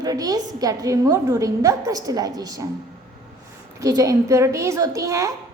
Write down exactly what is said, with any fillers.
impurities get removed during the crystallization. कि जो impurities होती हैं